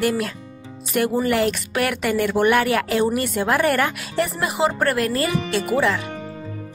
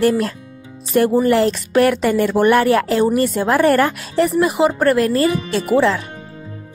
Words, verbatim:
Según la experta en herbolaria Eunice Barrera, es mejor prevenir que curar.